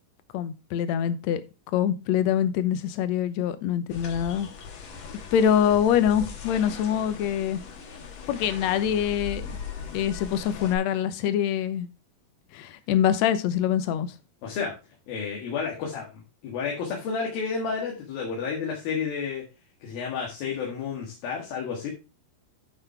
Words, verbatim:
Completamente, completamente innecesario. Yo no entiendo nada. Pero bueno, bueno, supongo que... Porque nadie eh, se puso a funar a la serie en base a eso, si lo pensamos. O sea, eh, igual hay cosas, igual hay cosas fundamentales que vienen más adelante. ¿Tú te acordáis de la serie de que se llama Sailor Moon Stars, algo así?